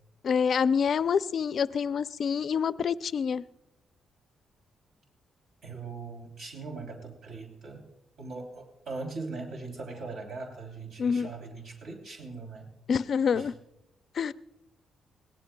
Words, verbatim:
É, a minha é uma assim, eu tenho uma assim e uma pretinha. Eu tinha uma gata preta. O no- Antes, né, da gente saber que ela era gata, a gente Uhum. chamava ele de pretinho, né?